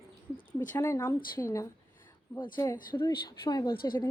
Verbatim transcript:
বিছানায় নামছেই না, বলছে শুধুই সবসময় বলছে সেদিন